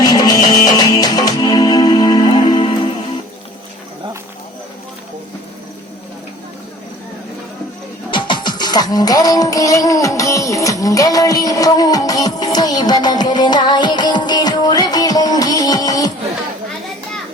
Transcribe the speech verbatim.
തങ്കരങ്കിളങ്ങി തിങ്കളൊളി പൊങ്ങി ത്വയ്ബ നഗര നായകന്റെ നൂറ് വിളങ്ങി